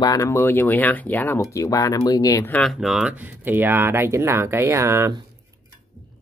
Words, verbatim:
ba năm mươi nha mọi người ha, giá là một triệu ba trăm năm mươi ngàn ha. Đó thì à, đây chính là cái à,